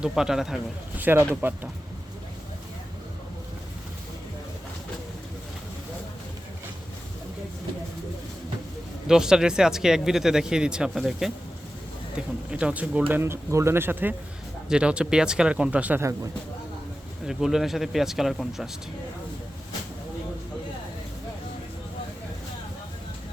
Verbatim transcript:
দুপাট্টাটা থাকবে সেরা দুপাট্টা। দশটা ড্রেসে আজকে এক ভিডিওতে দেখিয়ে দিচ্ছি আপনাদেরকে। দেখুন এটা হচ্ছে গোল্ডেন, গোল্ডেনের সাথে যেটা হচ্ছে পেঁয়াজ কালার কন্ট্রাস্টটা থাকবে, গোল্ডেনের সাথে পেঁয়াজ কালার কন্ট্রাস্ট।